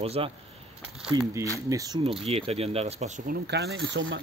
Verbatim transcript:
cosa, quindi nessuno vieta di andare a spasso con un cane, insomma